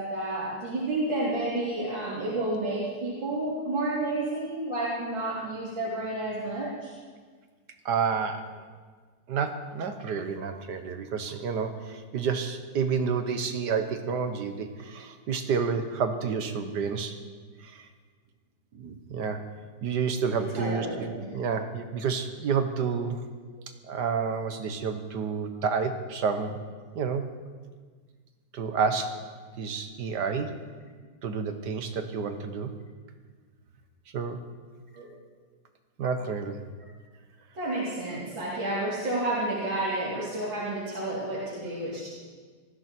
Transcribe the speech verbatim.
that, do you think that maybe um, it will make people more lazy, like not use their brain as much? Uh, not not really, not really, because you know, you just even though they see our technology, they, you still have to use your brains. Yeah, you, you still have to use it. Yeah, you- because you have to uh, what's this? You have to type some, you know, to ask this A I to do the things that you want to do. So not really. That makes sense. Like, yeah, we're still having to guide it. We're still having to tell it what to do. It's